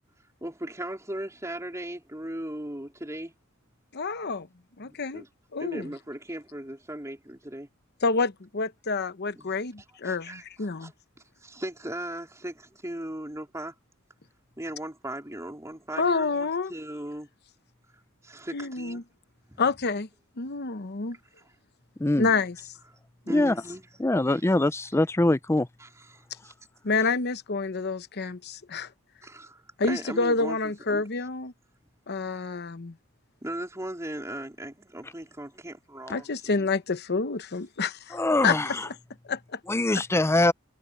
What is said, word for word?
Well, for counselors, Saturday through today. Oh, okay. And then, but for the campers, it's Sunday through today. So what what uh, what grade or you know? Six uh six to no five. We had one five year old, one five year old to sixteen. Okay. Mm. Mm. Nice. Yeah, yeah, that, yeah. That's that's really cool. Man, I miss going to those camps. I used to I, go to the one on Kerrville. Um, no, this one's in uh, a place called Camp for All. I just didn't like the food. From oh, we used to have